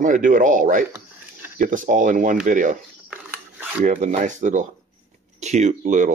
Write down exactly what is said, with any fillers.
I'm going to do it all, right? Get this all in one video. We have the nice little, cute little